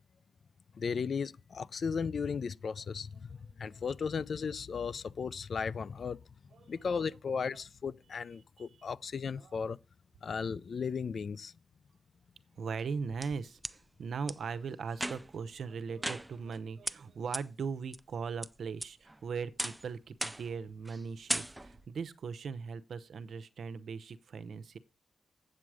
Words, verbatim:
They release oxygen during this process, and photosynthesis uh, supports life on Earth because it provides food and co- oxygen for uh, living beings. Very nice. Now I will ask a question related to money. What do we call a place where people keep their money safe? This question helps us understand basic financial.